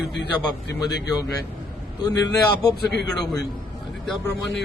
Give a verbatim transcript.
युतीच्या बाबतीमध्ये किंवा काय तो निर्णय आपोआप सगळीकडे होईल आणि त्याप्रमाणे